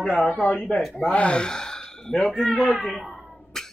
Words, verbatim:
Okay, I'll call you back. Bye. Milk is working.